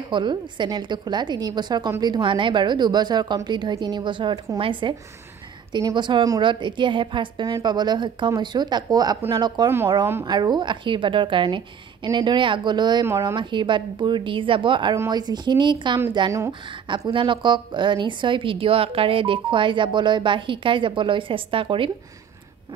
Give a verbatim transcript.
হল চেনেলটো খোলা তিনি বছৰ কমপ্লিট হোৱা নাই বাৰু দুই বছৰ কমপ্লিট হৈ তিনি বছৰত সোমাইছে তিনি বছৰৰ মূৰত এতিয়াহে ফাৰ্স্ট পেমেন্ট পাবলৈ সক্ষম হৈছো তাকো আপোনালোকৰ মৰম আৰু আশীৰ্বাদৰ কাৰণে এনেদৰে আগলৈ মৰম আশীৰ্বাদবোৰ দি যাব আৰু মই যিখিনি কাম জানো আপোনালোকক নিশ্চয় ভিডিও আকাৰে দেখুৱাই যাবলৈ বা শিকাই যাবলৈ চেষ্টা কৰিম